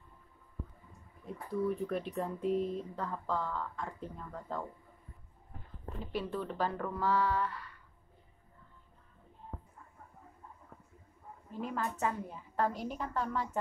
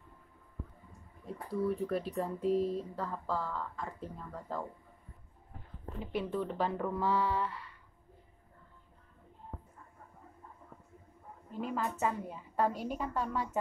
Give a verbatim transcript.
Itu juga diganti, entah apa artinya nggak tahu. Ini pintu depan rumah. Ini macan ya, tahun ini kan tahun macan.